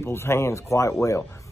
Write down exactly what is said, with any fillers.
people's hands quite well.